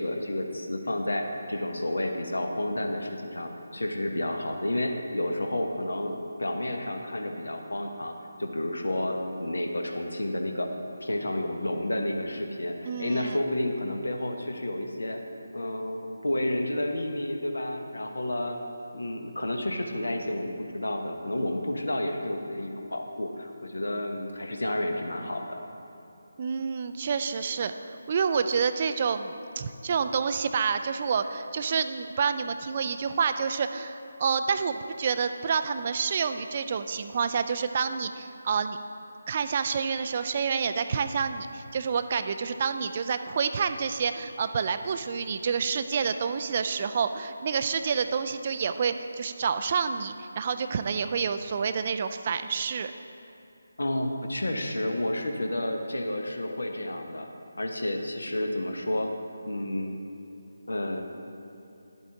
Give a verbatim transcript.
这个词放在这种所谓比较荒诞的事情上，确实是比较好的。因为有时候可能表面上看着比较荒唐，就比如说那个重庆的那个天上有龙的那个视频，哎、嗯，那说不定可能背后确实有一些嗯不为人知的秘密，对吧？然后了，嗯，可能确实存在一些我们不知道的，可能我们不知道也是对我们的一种保护。我觉得还是敬而远之蛮好的。嗯，确实是，因为我觉得这种这种东西吧，就是我就是不知道你有没有听过一句话，就是呃，但是我不觉得不知道它能不能适用于这种情况下，就是当你呃你看向深渊的时候，深渊也在看向你，就是我感觉就是当你就在窥探这些呃本来不属于你这个世界的东西的时候，那个世界的东西就也会就是找上你，然后就可能也会有所谓的那种反噬。嗯，确实，我是觉得这个是会这样的，而且其实怎么说，嗯，呃，